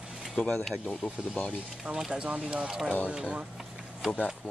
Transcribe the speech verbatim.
Go by the head, don't go for the body. I want that zombie though, that's what oh, I really okay. want. Go back.